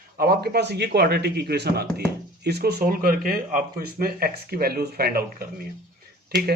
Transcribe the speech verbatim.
अब आपके पास ये क्वाड्रेटिक इक्वेशन आती है, इसको सोल्व करके आपको इसमें x की वैल्यूज फाइंड आउट करनी है। ठीक है,